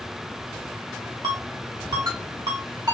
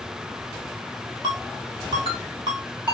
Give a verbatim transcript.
(no speech)